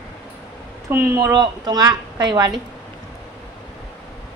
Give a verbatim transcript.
thum morok tonga kai wali